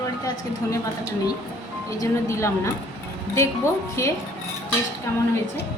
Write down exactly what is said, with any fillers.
বাড়িতে আজকে ধনে পাতাটা নেই, এই জন্য দিলাম না। দেখবো খেয়ে টেস্ট কেমন হয়েছে।